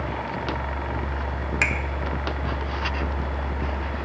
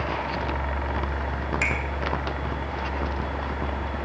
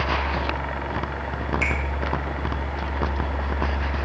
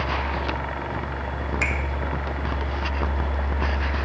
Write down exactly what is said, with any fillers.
(no speech)